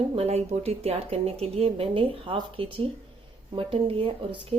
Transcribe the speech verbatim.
मलाई बोटी तैयार करने के लिए मैंने हाफ के जी मटन लिया और उसके